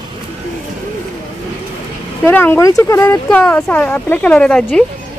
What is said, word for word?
तर रांगोळीचे कलर आहेत का आपले कलर आहेत आजी?